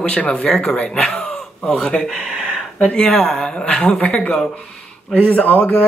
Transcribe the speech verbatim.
I wish I'm a Virgo right now. Okay. But yeah, Virgo. This is all good.